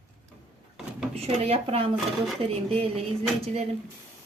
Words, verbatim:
Şöyle yaprağımızı göstereyim değerli izleyicilerim.